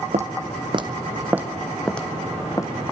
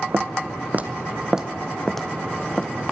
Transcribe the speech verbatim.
(no speech)